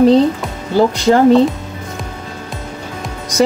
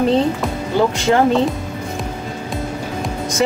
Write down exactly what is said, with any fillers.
Look yummy.